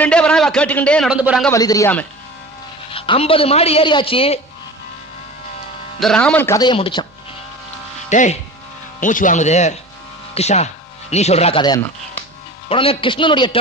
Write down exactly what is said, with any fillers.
கேட்டுக்கிட்டே நடந்து போறாங்க வழி தெரியாம. ஐம்பது மாடி ஏறியாச்சு. இந்த ராமன் கதையை முடிச்சான். டேய் மூச்சு வாங்குது கிருஷ்ணா, நீ சொல்றா கதை என்ன? உடனே கிருஷ்ணனுடைய